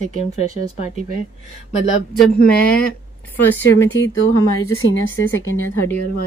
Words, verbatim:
second freshers party पे, मतलब जब मैं फर्स्ट ईयर में थी तो हमारे जो सीनियर्स थे सेकेंड ईयर थर्ड ईयर वाले